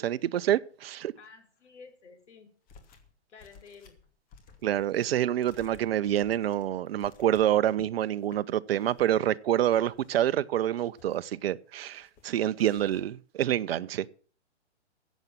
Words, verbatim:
¿Sanity puede ser? Ah, sí, ese, sí. Claro, es de él. Claro, ese es el único tema que me viene, no, no me acuerdo ahora mismo de ningún otro tema, pero recuerdo haberlo escuchado y recuerdo que me gustó, así que sí entiendo el, el enganche.